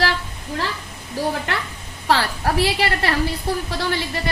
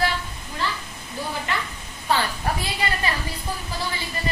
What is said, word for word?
गुणा दो बटा पांच। अब ये क्या करते हैं, हम इसको भी पदों में लिख देते हैं।